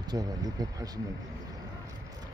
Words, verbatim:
제가 육백팔십 명 됩니다.